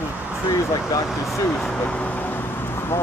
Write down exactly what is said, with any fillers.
trees like Doctor Seuss, but